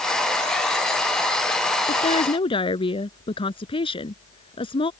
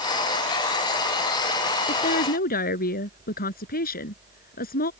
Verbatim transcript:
If there is no diarrhea, but constipation, a small